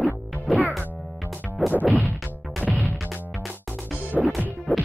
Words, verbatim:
(no speech)